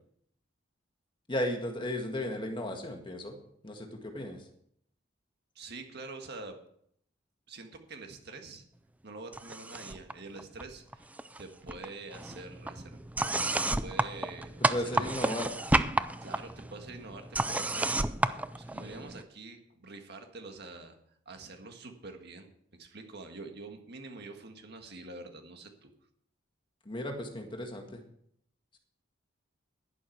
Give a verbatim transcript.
Y ahí, no- ahí es donde viene la innovación, pienso. No sé tú qué opinas. Sí, claro, o sea, siento que el estrés no lo va a tener una I A. Y el estrés te puede hacer, hacer, te puede Tú puedes hacer ser innovar. cosas. Claro, te puede hacer innovar, te puede hacer, pues como diríamos aquí, rifártelo, o sea, hacerlo súper bien. Me explico, yo, yo mínimo yo funciono así, la verdad, no sé tú. Mira, pues qué interesante.